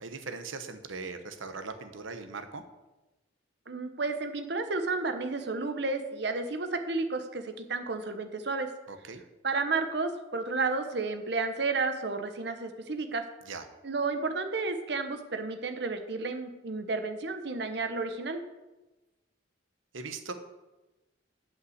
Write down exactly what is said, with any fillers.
¿Hay diferencias entre restaurar la pintura y el marco? Mm, Pues en pintura se usan barnices solubles y adhesivos acrílicos que se quitan con solventes suaves. Ok, Para marcos, por otro lado, se emplean ceras o resinas específicas. ya. Lo importante es que ambos permiten revertir la in- intervención sin dañar lo original. He visto